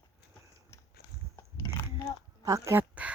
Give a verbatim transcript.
Akyat.